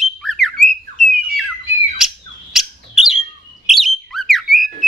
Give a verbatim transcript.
(no speech)